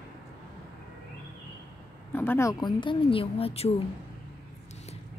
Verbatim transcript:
Nó bắt đầu có rất là nhiều hoa chùm.